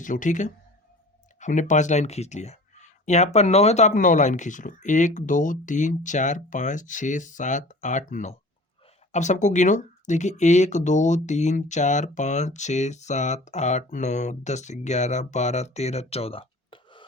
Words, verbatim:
लो, ठीक है। हमने पांच लाइन खींच लिया। यहाँ पर नौ है तो आप नौ लाइन खींच लो, एक दो तीन चार पाँच छः सात आठ नौ। अब सबको गिनो, देखिए एक दो तीन चार पाँच छः सात आठ नौ दस ग्यारह बारह तेरह चौदह।